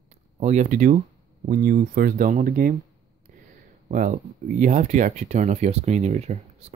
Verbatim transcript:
all you have to do when you first download the game, well, you have to actually turn off your screen reader.